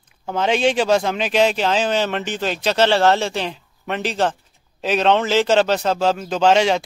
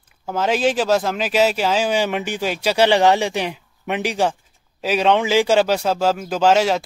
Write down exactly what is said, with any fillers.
हमारा ये कि बस हमने क्या है कि आए हुए हैं मंडी तो एक चक्कर लगा लेते हैं मंडी का, एक राउंड लेकर बस अब हम दोबारा जाते हैं।